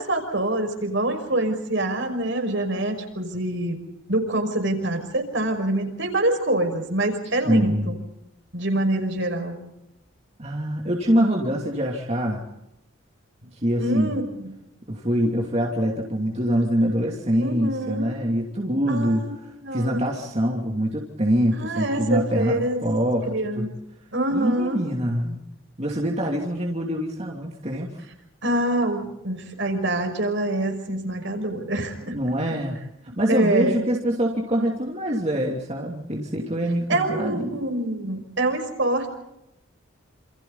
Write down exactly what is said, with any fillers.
fatores que vão influenciar, né, genéticos e do quão sedentário você estava, tem várias coisas, mas é Sim. lento, de maneira geral. Ah, eu tinha uma arrogância de achar que, assim, Hum, eu fui, eu fui atleta por muitos anos na minha adolescência, uhum. né? E tudo. Fiz Ah, natação por muito tempo, ah, sempre é, tive você uma perna fez forte, e tudo. criança. E, Aham. menina, meu sedentarismo já engoliu isso há muito tempo, Ah, o- a idade, ela é, assim, esmagadora. não é? Mas eu vejo que as É, pessoas que correm é tudo mais velho, sabe? Pensei que eu ia me é encontrar ali. um, é um esporte